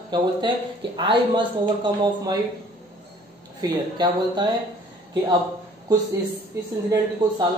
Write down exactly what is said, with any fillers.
क्या बोलते हैं कि I must overcome of my fear. क्या बोलता है कि अब कुछ इस इस इंसिडेंट के कुछ सालों